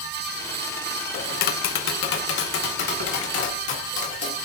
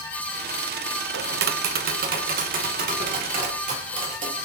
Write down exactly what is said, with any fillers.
(no speech)